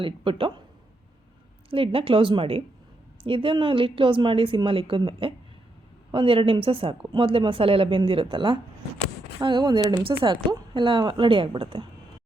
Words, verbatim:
ಇಟ್ಬಿಟ್ಟು ಲಿಡ್ನ ಕ್ಲೋಸ್ ಮಾಡಿ. ಇದನ್ನು ಲಿಡ್ ಕ್ಲೋಸ್ ಮಾಡಿ ಸಿಮ್ಮಲ್ಲಿ ಇಕ್ಕಿದ್ಮೇಲೆ ಒಂದೆರಡು ನಿಮಿಷ ಸಾಕು. ಮೊದಲೇ ಮಸಾಲೆ ಎಲ್ಲ ಬೆಂದಿರುತ್ತಲ್ಲ, ಹಾಗಾಗಿ ಒಂದೆರಡು ನಿಮಿಷ ಸಾಕು, ಎಲ್ಲ ರೆಡಿ ಆಗಿಬಿಡುತ್ತೆ.